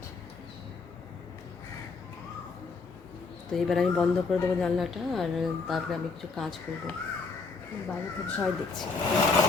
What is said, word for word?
তো এবার আমি বন্ধ করে দেবো জানলাটা, আর তারপরে আমি কিছু কাজ করবো, বাইরে থেকে সবাই দেখছি।